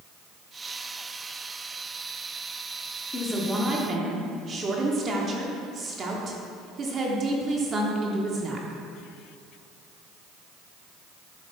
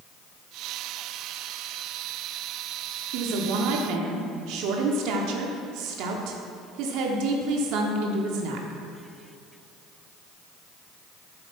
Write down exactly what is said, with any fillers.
He was a one-eyed man, short in stature, stout, his head deeply sunk into his neck.